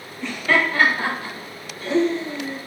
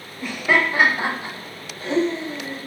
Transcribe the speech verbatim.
(no speech)